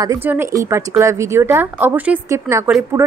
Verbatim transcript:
তাদের জন্য এই পার্টিকুলার ভিডিওটা। অবশ্যই স্কিপ না করে পুরো